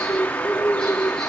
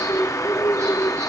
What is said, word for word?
(no speech)